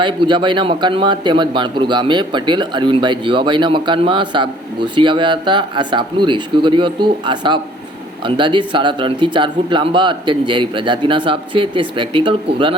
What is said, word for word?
ભાઈ પૂજાભાઈના મકાનમાં તેમજ ભાણપુર ગામે પટેલ અરવિંદભાઈ જીવાભાઈના મકાનમાં સાપ ઘૂસી આવ્યા હતા। આ સાપનું રેસ્ક્યુ કર્યું હતું। આ સાપ અંદાજિત સાડા ત્રણથી ચાર ફૂટ લાંબા અત્યંત ઝેરી પ્રજાતિના સાપ છે। તે સ્પેક્ટિકલ કોબ્રાના